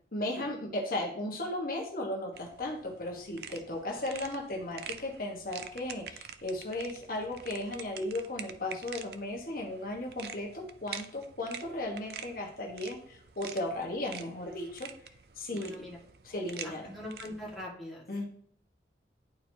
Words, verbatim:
Mes a o sea, en un solo mes no lo notas tanto, pero si te toca hacer la matemática y pensar que eso es algo que es añadido con el paso de los meses en un año completo, ¿cuánto, cuánto realmente gastarías o te ahorrarías, mejor dicho, Bueno, si mira, se eliminara? haciendo unas cuentas rápidas. Mm.